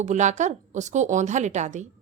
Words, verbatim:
बुलाकर उसको औंधा लिटा दे।